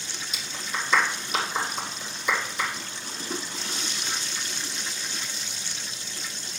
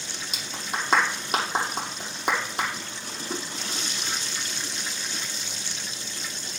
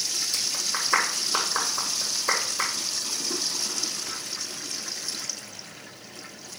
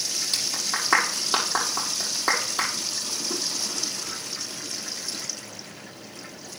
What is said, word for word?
(no speech)